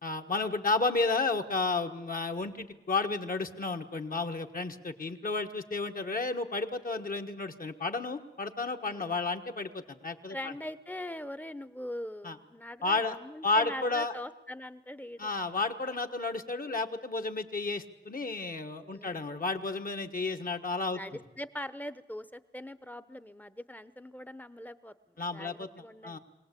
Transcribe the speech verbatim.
ఆ! మనం ఇప్పుడు డాబా మీద ఒక ఆహ్, ఒంటింటి గోడ మీద నడుస్తున్నాం అనుకోండి మామూలుగా ఫ్రెండ్స్ తోటి. ఇంట్లో వాళ్ళు చూస్తే ఏమంటారు, "ఏయ్! నువ్వు పడిపోతావు అందులో ఎందుకు నడుస్తావు?" పడను. పడతానో, పడనో వాళ్ళంటే పడిపోతాను. లేకపోతే పడను. ఫ్రెండయితే "ఒరేయ్! నువ్వు ఆ! నడరా వాడు దమ్ముంటే వాడు కూడా నడరా చూస్తానంటాడు" ఈడు. ఆ! వాడు కూడా నాతో నడుస్తాడు. లేపోతే భుజం మీద చెయ్యేసుకొని ఉంటాడనమాట. వాడి భుజం మీద నేను చెయ్యేసి నడవటం అలా అవుతుంది. నడిస్తే పర్లేదు. తోసేస్తేనే ప్రాబ్లమ్. ఈ మధ్య ఫ్రెండ్స్‌ని కూడా నమ్మలేకపోతున్నాం. నమ్మలేకపోతున్నాం. జాగ్రత్తగా ఆ! ఉండండి.